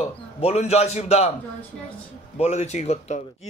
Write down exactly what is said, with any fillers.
বলুন জয় শিবধাম। বলে দিচ্ছি কি করতে হবে।